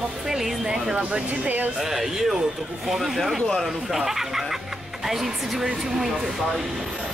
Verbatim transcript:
pouco feliz, né? Mano, pelo amor de Deus. É, e eu, eu tô com fome até agora no carro, né? A gente se divertiu muito.